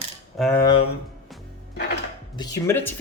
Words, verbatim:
Um, the humidity